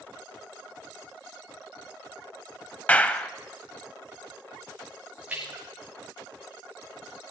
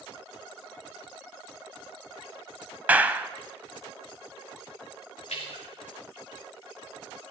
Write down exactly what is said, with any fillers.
(no speech)